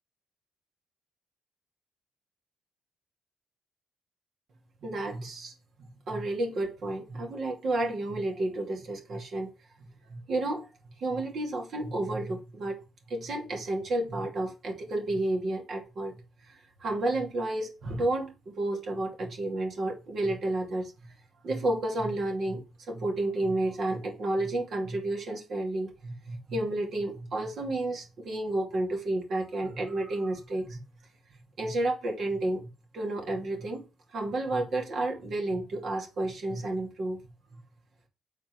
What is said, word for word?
That's a really good point. I would like to add humility to this discussion. You know, humility is often overlooked, but it's an essential part of ethical behavior at work. Humble employees don't boast about achievements or belittle others. They focus on learning, supporting teammates, and acknowledging contributions fairly. Humility also means being open to feedback and admitting mistakes. Instead of pretending to know everything, humble workers are willing to ask questions and improve.